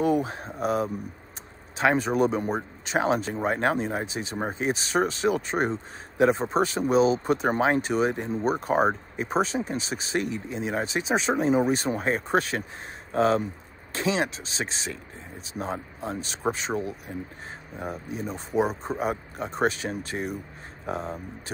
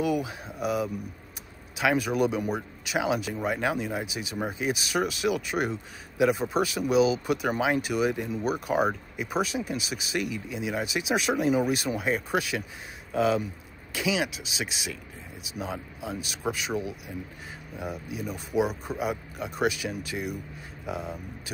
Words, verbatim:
Um, times are a little bit more challenging right now in the United States of America. It's still true that if a person will put their mind to it and work hard, a person can succeed in the United States. There's certainly no reason why a Christian um, can't succeed. It's not unscriptural and uh, you know, for a, a Christian to um, to